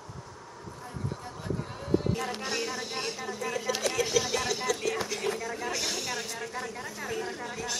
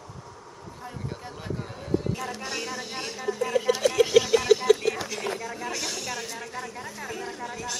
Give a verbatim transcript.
Gara-gara